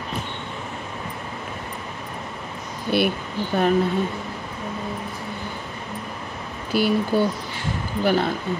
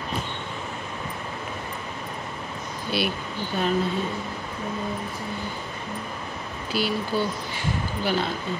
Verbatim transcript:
एक उतारना है, तीन को बनाना है।